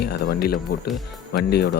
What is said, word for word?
அதை வண்டியில் போட்டு வண்டியோட